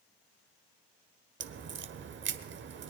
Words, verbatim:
(no speech)